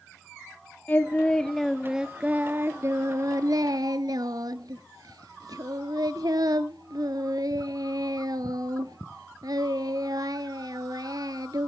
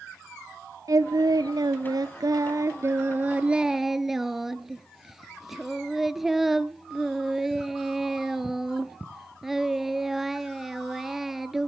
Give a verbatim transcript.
(no speech)